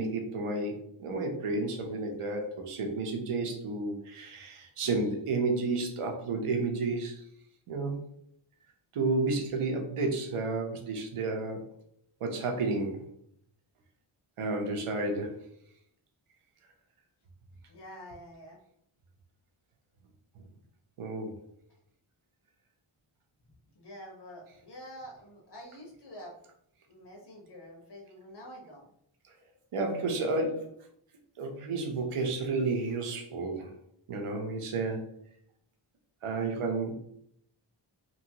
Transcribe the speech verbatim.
it to my you know, my friends, something like that, to send messages, to send images, to upload images, you know, to basically updates uh, this the what's happening uh, on their side. Oh, yeah, because uh, uh, Facebook is really useful. You know, it's uh, uh, you can